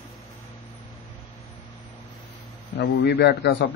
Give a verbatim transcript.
अब we bat का